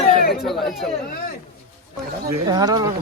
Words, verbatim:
ইনশাআল্লাহ ইনশাআল্লাহ